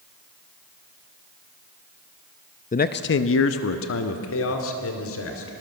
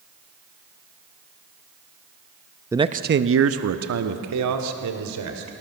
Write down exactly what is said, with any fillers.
The next ten years were a time of chaos and disaster.